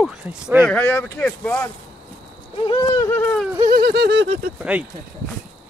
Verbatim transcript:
Hey, how you have a kiss, bud? Hey.